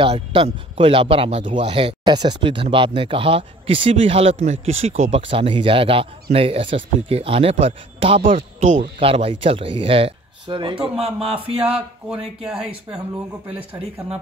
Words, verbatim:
Ton कोयला बरामद हुआ है। एसएसपी धनबाद ने कहा, किसी भी हालत में किसी को बख्शा नहीं जाएगा। नए एसएसपी के आने पर ताबड़तोड़ कार्रवाई चल रही है। सर तो मा, माफिया कौन है क्या है, इस पे हम लोगों को पहले स्टडी करना